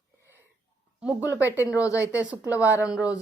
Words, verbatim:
ముగ్గులు పెట్టిన రోజు అయితే శుక్రవారం రోజు